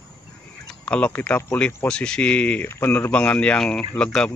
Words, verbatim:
Kalau kita pulih posisi penerbangan yang lega